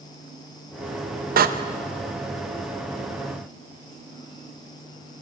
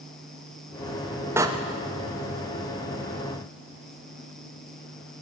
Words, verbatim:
(no speech)